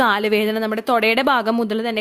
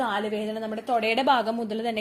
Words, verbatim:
കാലുവേദന, നമ്മുടെ തൊടയുടെ ഭാഗം മുതൽ തന്നെ